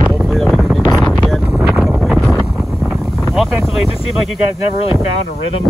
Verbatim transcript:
hopefully that we can maybe see it again in a couple weeks. Offensively, it just seemed like you guys never really found a rhythm.